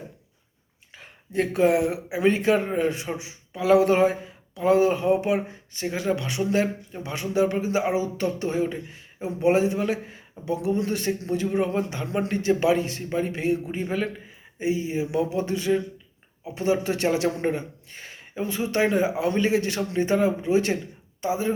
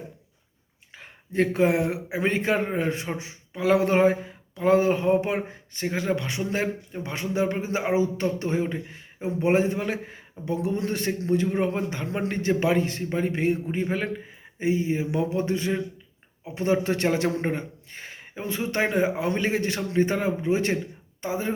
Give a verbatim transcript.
যে আমেরিকার পালাবদল হয়, পালাবদল হওয়ার পর সেখানে ভাষণ দেন এবং ভাষণ দেওয়ার পর কিন্তু আরও উত্তপ্ত হয়ে ওঠে এবং বলা যেতে পারে বঙ্গবন্ধু শেখ মুজিবুর রহমান ধানমন্ডির যে বাড়ি, সেই বাড়ি ভেঙে গুড়িয়ে ফেলেন এই মোহাম্মদ ইউনূসের অপদার্থ চেলাচামুন্ডারা। এবং শুধু তাই নয়, আওয়ামী লীগের যেসব নেতারা রয়েছেন তাদের